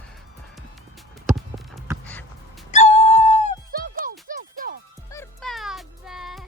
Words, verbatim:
Co, co, co, co? Perfetne!